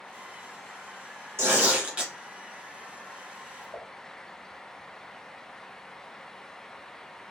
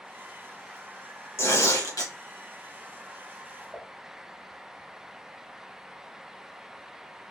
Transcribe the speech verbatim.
(no speech)